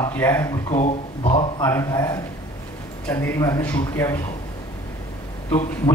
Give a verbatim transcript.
किया है, मुझको बहुत आनंद आया। चंदेरी में हमने शूट किया उसको, तो